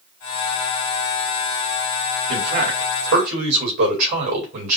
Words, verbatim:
In fact, Hercules was but a child when